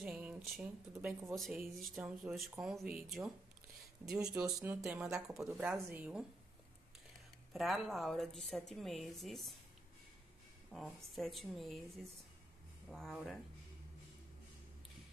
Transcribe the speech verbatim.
Gente, tudo bem com vocês? Estamos hoje com um vídeo de uns doces no tema da Copa do Brasil para Laura, de sete meses. Ó, sete meses, Laura.